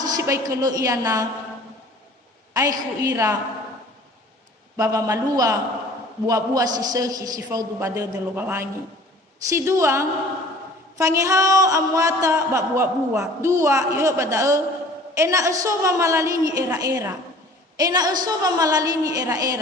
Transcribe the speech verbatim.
sisibay kalo iya na ay khuira baba malua buah-buah si sehi si faudu bade de lobalangi si duang fangihao amwata ba buah-buah dua yo badae ena eso ba malalini era-era ena eso ba malalini era-era